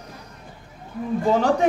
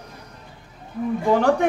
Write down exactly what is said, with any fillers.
বনতে